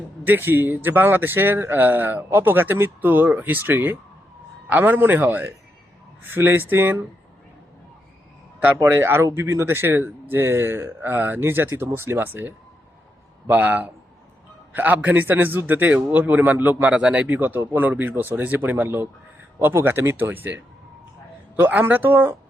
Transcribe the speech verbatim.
দেখি যে বাংলাদেশের অপঘাতে মৃত্যুর হিস্ট্রি, আমার মনে হয় ফিলিস্তিন, তারপরে আরও বিভিন্ন দেশের যে নির্যাতিত মুসলিম আছে, বা আফগানিস্তানের যুদ্ধেতে ওই পরিমাণ লোক মারা যায় নাই বিগত পনেরো বিশ বছরে যে পরিমাণ লোক অপঘাতে মৃত্যু হয়েছে। তো আমরা তো